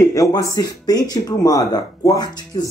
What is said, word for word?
É uma serpente emplumada, Quartix